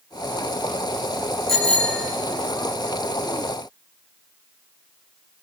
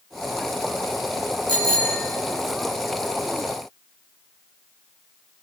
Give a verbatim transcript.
(no speech)